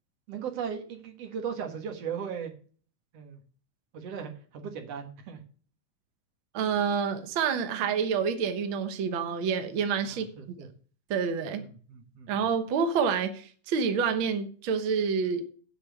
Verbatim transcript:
能够在一个一个多小时就学会，嗯，我觉得很很不简单。呃，算还有一点运动细胞，也也蛮幸啊，是是，运的。对对对。嗯嗯嗯然后不过后来自己乱练，就是